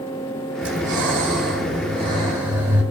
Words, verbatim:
(no speech)